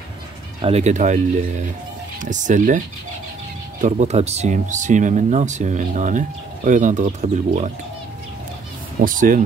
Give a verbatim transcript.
على قد هاي السلة، تربطها بسيم، سيمة من هنا سيمة من هنا، وأيضا تضغطها بالبورق وتصير